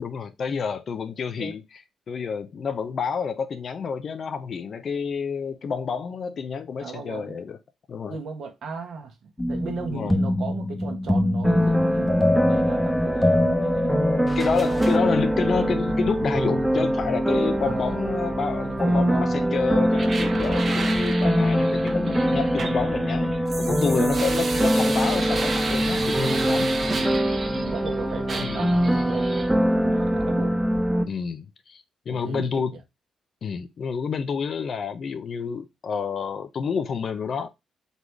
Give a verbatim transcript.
Đúng rồi, tới giờ tôi vẫn chưa Ừ. hiện. Tôi giờ nó vẫn báo là có tin nhắn thôi chứ nó không hiện ra cái cái bong bóng đó, tin nhắn của À, Messenger bong vậy được. Đúng rồi. ừ, bong bóng à, tại bên ông Đúng hình rồi. như nó có một cái tròn tròn nó dựng lên để là đăng ký cái này. Cái đó là cái đó là cái đó cái cái nút đa dụng chứ không phải là cái bong bóng báo bong bóng Messenger cho nó hiện rõ cái bài này để cho mình nhấp vô bong bóng mình nhắn. Còn của tôi là nó sẽ nó, nó không báo là sao nó ừ. Nhưng mà bên tôi ừ. Nhưng mà cái bên tôi đó là ví dụ như uh, tôi muốn một phần mềm nào đó